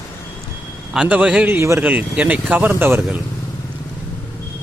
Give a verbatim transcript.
அந்த வகையில் இவர்கள் என்னை கவர்ந்தவர்கள்.